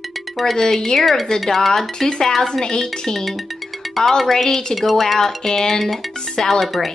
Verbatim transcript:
for the year of the dog two thousand eighteen, all ready to go out and celebrate.